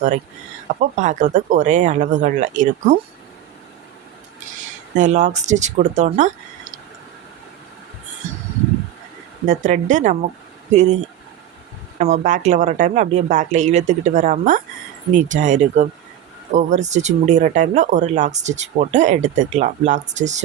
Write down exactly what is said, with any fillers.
பொறுத்த வரைக்கும். அப்போ பார்க்குறதுக்கு ஒரே அளவுகளில் இருக்கும். இந்த லாக் ஸ்டிச் கொடுத்தோன்னா இந்த த்ரெட்டு நம்ம பிரி நம்ம பேக்கில் வர டைமில் அப்படியே பேக்கில் இழுத்துக்கிட்டு வராமல் நீட்டாக இருக்கும். ஒவ்வொரு ஸ்டிச் முடிகிற டைமில் ஒரு லாக் ஸ்டிச் போட்டு எடுத்துக்கலாம். Lock stitch